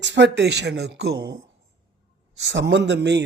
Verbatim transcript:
எக்ஸ்பெக்டேஷனுக்கும் சம்பந்தமே